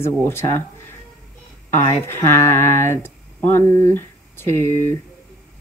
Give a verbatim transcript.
The water. I've had one, two,